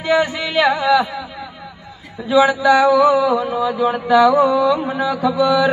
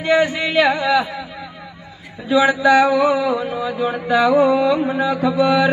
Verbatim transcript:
જોણતા હો નો જોણતા હો મને ખબર